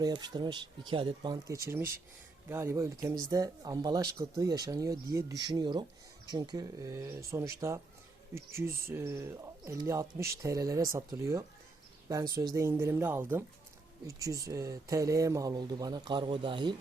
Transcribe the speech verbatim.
yapıştırmış, iki adet bant geçirmiş. Galiba ülkemizde ambalaj kıtlığı yaşanıyor diye düşünüyorum. Çünkü e, sonuçta üç yüz elli altmış T L'lere satılıyor. Ben sözde indirimli aldım. üç yüz T L'ye mal oldu bana, kargo dahil.